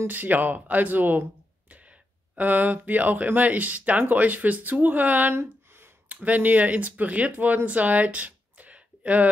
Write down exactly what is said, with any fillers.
Und ja, also äh, wie auch immer, ich danke euch fürs Zuhören. Wenn ihr inspiriert worden seid, äh,